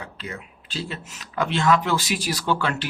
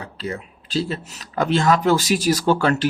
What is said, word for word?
किया। ठीक है, अब यहाँ पे उसी चीज़ को कंटिन्यू